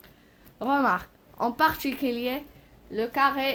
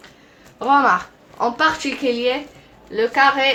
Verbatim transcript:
Remarque, en particulier, le carré